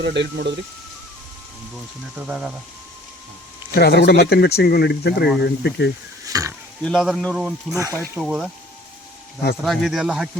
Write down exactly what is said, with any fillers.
Dilute ಮಾಡೋದ್ರಿ दोनशे ಲೀಟರ್ದಾಗ ಅದ ಸರ್. ಅದ್ರ ಕೂಡ ಮತ್ತೆ ಮಿಕ್ಸಿಂಗ್ ನಡೀತೈತೆ ಎನ್ ಪಿ ಕೆ ಇಲ್ಲಾದ್ರೆ ನೀವು ಒಂದು ಚಲೋ ಪೈಪ್ ತೊಗೋದ ದಸರಾಗಿದೆಲ್ಲ ಹಾಕಿ